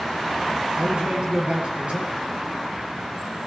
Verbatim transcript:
How would you like to go back to present?